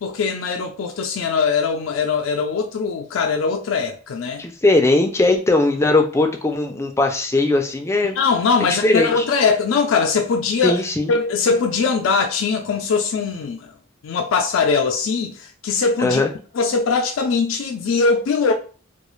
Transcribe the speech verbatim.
Porque no aeroporto, assim, era, era, uma, era, era outro, cara, era outra época, né? Diferente, é então, ir no aeroporto como um, um passeio assim é, Não, não, é mas era outra diferente. época. Não, cara, você podia, Sim, sim. você podia andar, tinha como se fosse um, uma passarela, assim, que você podia, Aham. você praticamente via o piloto.